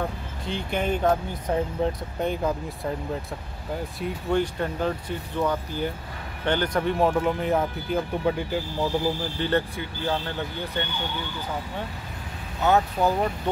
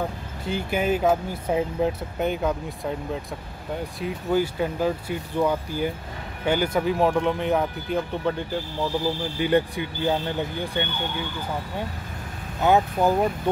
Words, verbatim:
ठीक है, एक आदमी इस साइड में बैठ सकता है, एक आदमी इस साइड में बैठ सकता है। सीट वही स्टैंडर्ड सीट जो आती है, पहले सभी मॉडलों में ये आती थी, अब तो बड़े टाइप मॉडलों में डीलक्स सीट भी आने लगी है सेंट्रल गियर के साथ में। आठ फॉरवर्ड, दो